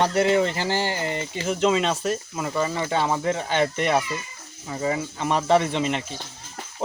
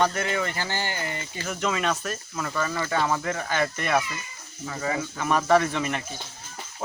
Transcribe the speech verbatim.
আমাদের ওইখানে কিছু জমিন আছে, মনে করেন ওটা আমাদের আয়তে আছে, মনে করেন আমার দাদির জমিন আর কি।